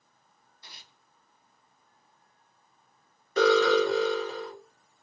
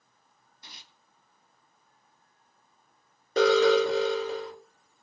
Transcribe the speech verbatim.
(no speech)